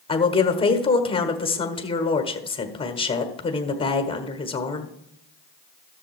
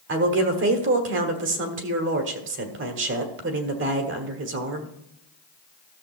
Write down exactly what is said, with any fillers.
I will give a faithful account of the sum to your lordship, said Planchet, putting the bag under his arm.